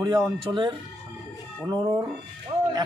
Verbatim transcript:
অঞ্চলের পনেরোর